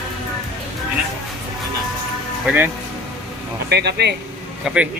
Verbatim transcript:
Ano? Pag yan? Oh. Kape, kape. Kape.